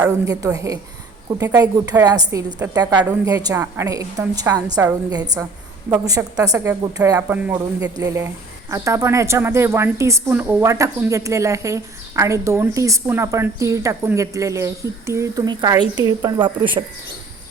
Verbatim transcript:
चाळून घेतो आहे. कुठे काही गुठळ्या असतील तर त्या काढून घ्यायच्या आणि एकदम छान चाळून घ्यायचं. बघू शकता सगळ्या गुठळ्या आपण मोडून घेतलेल्या आहे. आता आपण ह्याच्यामध्ये वन टीस्पून ओवा टाकून घेतलेला आहे आणि दोन टीस्पून आपण तीळ टाकून घेतलेले आहे. ही तीळ तुम्ही काळी तीळ पण वापरू शकता.